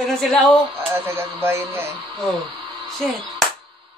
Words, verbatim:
Taga sila oh. Ah, taga kabayan nga eh. Oh. Shit.